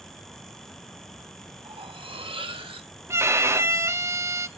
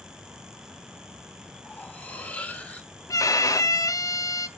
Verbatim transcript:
(no speech)